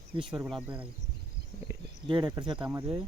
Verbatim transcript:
ईश्वर गुलाब बैरागी. दीड एकर शेतामध्ये